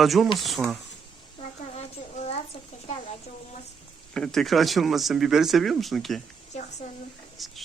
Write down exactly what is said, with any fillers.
Acı olmasın sonra. Zaten acı olursa tekrar acı olmasın. Tekrar acı olmasın. Biberi seviyor musun ki? Çok seviyorum.